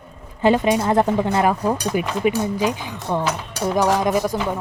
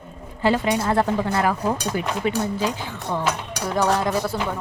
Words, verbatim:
Hello friend, आज आपण बघणार आहोत उपीट. उपीट म्हणजे रवा रव्यापासून बनव